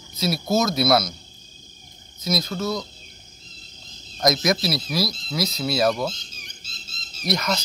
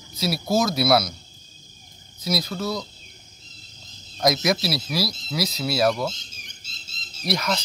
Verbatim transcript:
sini kur diman sini sudu I P F tini himi himi simi abo i has